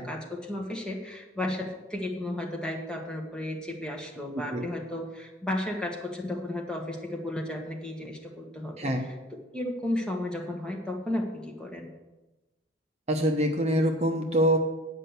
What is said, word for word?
কাজ করছেন অফিসে, বাসা থেকে কোনো হয়তো দায়িত্ব আপনার উপরে চেপে আসলো বা জি। আপনি হয়তো বাসার কাজ করছেন তখন হয়তো অফিস থেকে বলল যে আপনাকে এই জিনিসটা করতে হবে। হ্যাঁ। তো এরকম সময় যখন হয় তখন আপনি কি করেন? আচ্ছা দেখুন এরকম তো